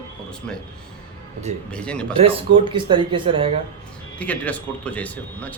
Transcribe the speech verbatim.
और उसमें जी भेजेंगे। ड्रेस कोड किस तरीके से रहेगा? ठीक है, ड्रेस कोड तो जैसे होना चाहिए।